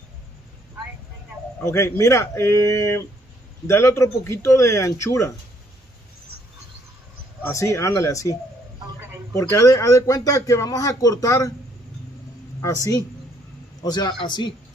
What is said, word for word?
Ok, mira, eh, dale otro poquito de anchura. Así, ándale, así. Okay. Porque haz de, haz de cuenta que vamos a cortar así. O sea, así.